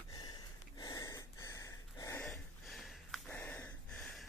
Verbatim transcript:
(no speech)